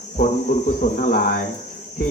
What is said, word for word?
ผลบุญกุศลทั้งหลายที่